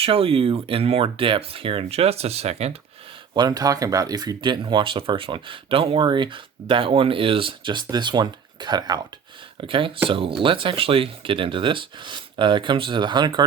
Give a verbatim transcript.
show you in more depth here in just a second what I'm talking about if you didn't watch the first one. Don't worry, that one is just this one cut out. Okay, so let's actually get into this. Uh, it comes to the one hundred card